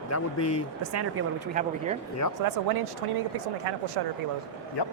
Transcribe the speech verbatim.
That would be? The standard payload, which we have over here. Yep. So that's a one inch, twenty megapixel mechanical shutter payload. Yep.